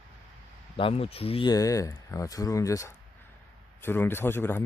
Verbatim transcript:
나무 주위에 주로 이제 주로 이제 서식을 합니다.